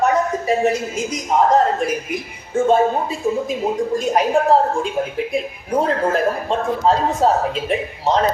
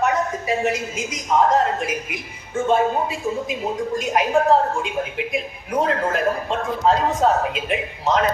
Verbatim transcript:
பல திட்டங்களின் நிதி ஆதாரங்களின் கீழ் ரூபாய் நூற்றி தொண்ணூத்தி மூன்று புள்ளி ஐம்பத்தி ஆறு கோடி மதிப்பீட்டில் நூறு நூலகம் மற்றும் அறிவுசார் மையங்கள் மாணவர்